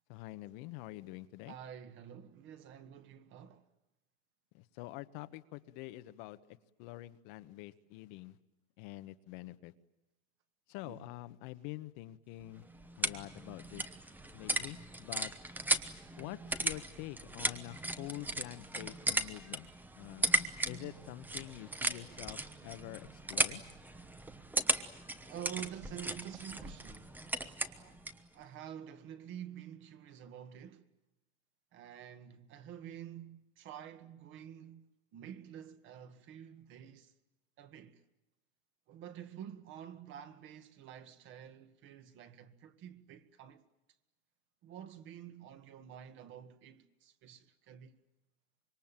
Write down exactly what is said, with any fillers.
So hi Naveen, how are you doing today? Hi, hello. Yes, I'm good. You are? So our topic for today is about exploring plant-based eating and its benefits. So um, I've been thinking a lot about this lately, but what's your take on a whole plant-based movement? Um, is it something you see yourself ever exploring? Oh, that's an interesting question. I have definitely been curious about it, and I have been tried going meatless a few days a week. But a full on plant based lifestyle feels like a pretty big commitment. What's been on your mind about it specifically?